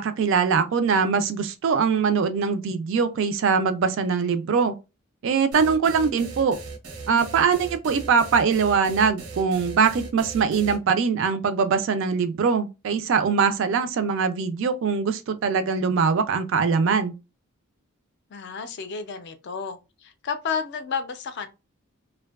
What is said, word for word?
Kakilala ako na mas gusto ang manood ng video kaysa magbasa ng libro. Eh, tanong ko lang din po, ah, paano niyo po ipapaliwanag kung bakit mas mainam pa rin ang pagbabasa ng libro kaysa umasa lang sa mga video kung gusto talagang lumawak ang kaalaman? Ah, sige ganito. Kapag nagbabasa ka